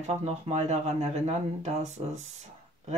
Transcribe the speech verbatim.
Einfach nochmal daran erinnern, dass es